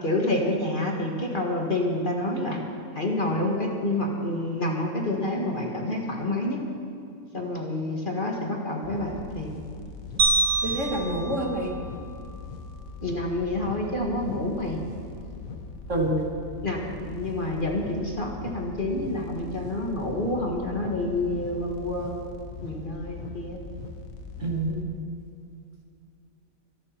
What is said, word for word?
chữ thiền ở nhà thì cái câu đầu tiên người ta nói là hãy ngồi ở một cái hoặc nằm ở cái tư thế mà bạn cảm thấy thoải mái nhất, xong rồi sau đó sẽ bắt đầu cái bài tập thiền. Tư thế nằm ngủ hả mày? Nằm vậy thôi chứ không có ngủ mày. Ừ. Nằm nhưng mà vẫn kiểm soát cái tâm trí là không cho nó ngủ, không cho nó đi vân vơ nhiều nơi kia. Ừ.